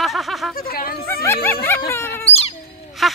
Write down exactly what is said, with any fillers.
干死了。